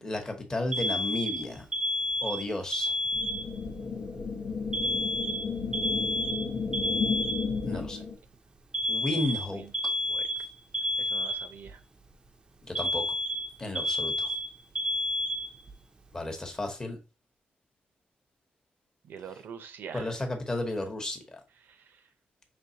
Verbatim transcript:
La capital de Namibia. Oh Dios. No lo sé. Windhoek. Eso no lo sabía. Yo tampoco, en lo absoluto. Vale, esta es fácil. Bielorrusia. ¿Cuál es la capital de Bielorrusia?